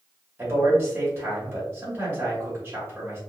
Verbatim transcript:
I board to save time, but sometimes I cook a chop for my